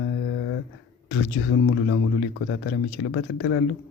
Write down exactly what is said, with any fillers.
ድርጅቱን ሙሉ ለሙሉ ሊቆጣጠር የሚችልበት እድል አለው።